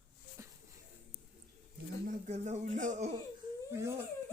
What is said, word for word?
Wala na, galaw na, oh. Kaya,